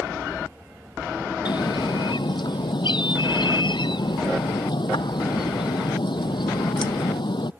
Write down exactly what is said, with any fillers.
(no speech)